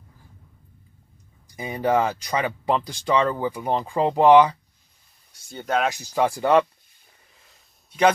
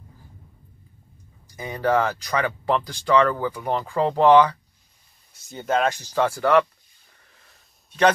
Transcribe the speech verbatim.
and uh, try to bump the starter with a long crowbar. See if that actually starts it up.